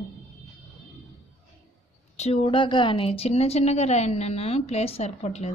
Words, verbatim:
చూడగానే చిన్న చిన్నగా రాయండి నాన్న, ప్లేస్ సరిపోవట్లేదు.